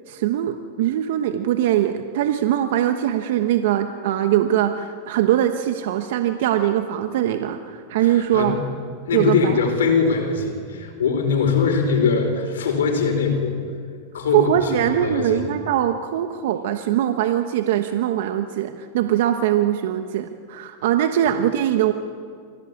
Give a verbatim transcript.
什么？你是说哪一部电影？它是《寻梦环游记》还是那个呃有个很多的气球下面吊着一个房子那个？还是啊，说有个白那个电影叫《飞屋环游记》，我那我说的是那个复活节那部复活《Coco 节寻梦环游记》。那个应该叫 Coco 吧，《寻梦环游记》对，《寻梦环游记》那不叫《飞屋寻游记》。呃，那这两部电影的